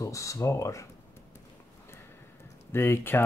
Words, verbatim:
Så svar. Vi kan